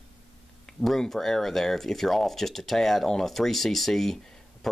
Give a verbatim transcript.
room for error there if, if you're off just a tad on a three C C